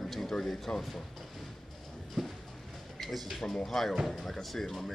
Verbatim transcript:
nineteen thirty-eight comes from. This is from Ohio, man. Like I said, my man.